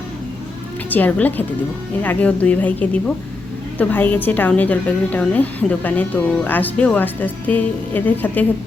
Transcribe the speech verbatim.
চেয়ারগুলো খেতে দেবো। এর আগে ওর দুই ভাইকে দিব। তো ভাই গেছে টাউনে, জলপাইগুড়ি টাউনে দোকানে, তো আসবে ও আস্তে আস্তে এদের খেতে খেতে